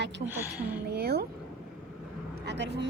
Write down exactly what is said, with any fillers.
Aqui um pouquinho no meu. Agora vamos